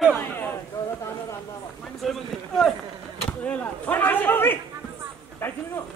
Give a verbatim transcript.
Mạnh ơi, mạnh ơi, đại chiến nữa.